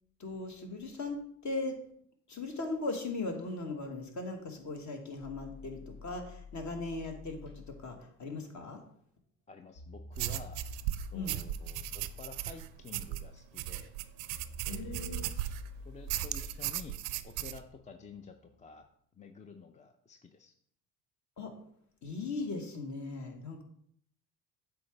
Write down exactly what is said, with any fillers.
と、すぐるさんって、すぐるさんの方は趣味はどんなのがあるんですか？なんかすごい最近ハマってるとか、長年やってることとかありますか？あります。僕は、と、うん。もっぱらハイキングが好きで、で、それと一緒にお寺とか神社とか巡るのが好きです。あ、いいですね。なんか